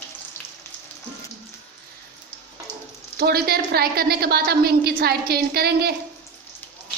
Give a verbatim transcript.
थोड़ी देर फ्राई करने के बाद हम इनकी साइड चेंज करेंगे।